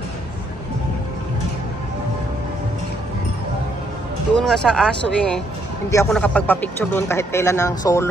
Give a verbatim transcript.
Doon nga sa aso eh, hindi ako nakapagpa-picture doon kahit kailan ng solo.